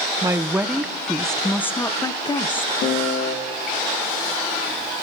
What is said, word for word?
My wedding feast must not lack guests.